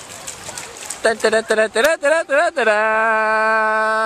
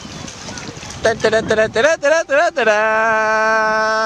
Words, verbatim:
Ta-da-da-da-da-da-da-da-da.